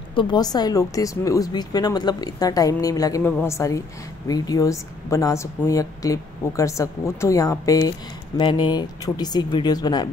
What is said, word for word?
तो बहुत सारे लोग थे इसमें, उस बीच में ना मतलब इतना टाइम नहीं मिला कि मैं बहुत सारी वीडियोस बना सकूं या क्लिप वो कर सकूं। तो यहाँ पे मैंने छोटी सी एक वीडियोस बना